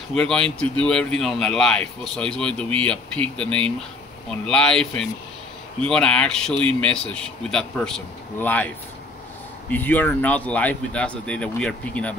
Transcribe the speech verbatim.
we're going to do everything on a live. So it's going to be a pick the name on live, and we're gonna actually message with that person live. If you are not live with us the day that we are picking up